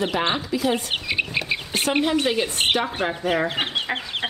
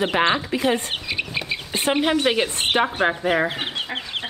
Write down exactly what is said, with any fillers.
the back because sometimes they get stuck back there.